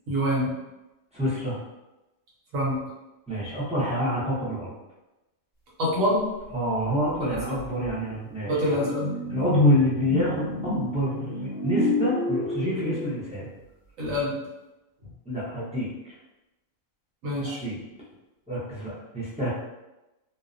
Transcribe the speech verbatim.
يو إن سويسرا. فرانك. ماشي. أطول حيوان على كوكب الأرض. أطول؟ اه هو أطول يعني أكبر يعني. ماشي. العضو اللي بياخد أكبر نسبة من الأكسجين في جسم الإنسان. القلب. لا أديك. ماشي. ركز بقى. بيستهلك